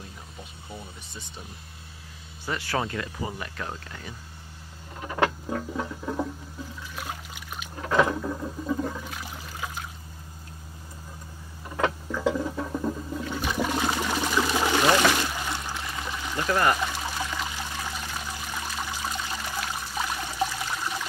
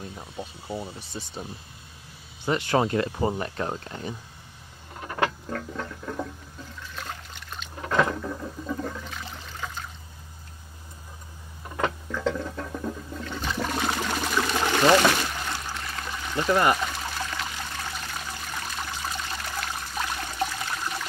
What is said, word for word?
Down the bottom corner of this system. So let's try and give it a pull and let go again. Well, look at that.